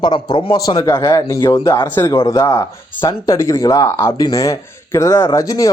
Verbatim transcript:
படம் ப்ரொமோஷனுக்காக நீங்கள் வந்து அரசியலுக்கு வருதா ஸ்டண்ட் அடிக்கிறீங்களா அப்படின்னு கிட்டத்தட்ட ரஜினி